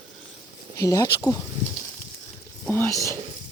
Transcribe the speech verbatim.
гілячку. Ось.